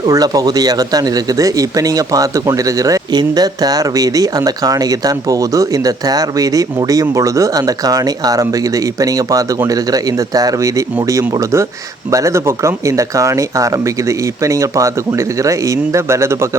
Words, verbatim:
உள்ள பகுதியாகத்தான் இருக்குது. இப்போ நீங்கள் பார்த்து கொண்டிருக்கிற இந்த தேர் வீதி அந்த காணிக்கு தான் போகுது. இந்த தேர் வீதி முடியும் பொழுது அந்த காணி ஆரம்பிக்குது. இப்போ நீங்கள் பார்த்து கொண்டிருக்கிற இந்த தேர் வீதி முடியும் பொழுது வலது பக்கம் இந்த காணி ஆரம்பிக்குது. இப்போ நீங்கள் பார்த்து கொண்டிருக்கிற இந்த வலது பக்கம்